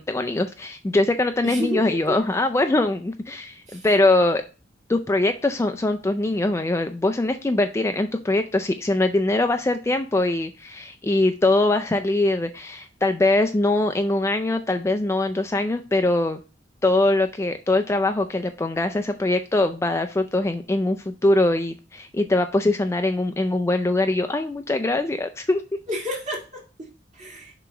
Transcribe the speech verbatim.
tengo niños. Yo sé que no tenés niños y yo, ah, bueno, pero tus proyectos son, son tus niños, me dijo. Vos tenés que invertir en, en tus proyectos. Si, si no es dinero, va a ser tiempo y, y todo va a salir, tal vez no en un año, tal vez no en dos años, pero todo lo que, todo el trabajo que le pongas a ese proyecto va a dar frutos en, en un futuro y, y te va a posicionar en un, en un buen lugar. Y yo, ay, muchas gracias.